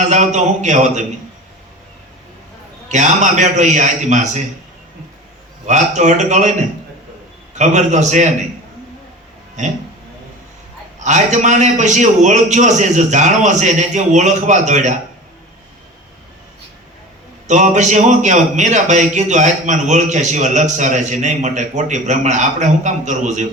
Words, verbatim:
જાવ તો શું કહેવો તમે કે આમાં બેઠો એ આત્મા છે? વાત તો અટકળે ને, ખબર તો છે નહીં. હે આત્માને પછી ઓળખ્યો છે, જો જાણવો છે ને જે ઓળખવા દોડ્યા તો પછી શું કહેવાય? મીરાબાઈ કીધું આત્માને ઓળખ્યા સિવાય લક્ષ સારે છે નહીં મટે કોટી બ્રહ્મણ. આપણે શું કામ કરવું છે?